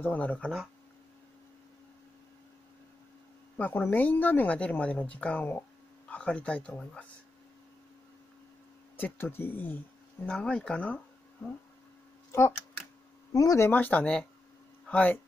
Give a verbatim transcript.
どうなるかな。まあ、このメイン画面が出るまでの時間を測りたいと思います。ゼットディーイー。長いかな？あ、もう出ましたね。はい。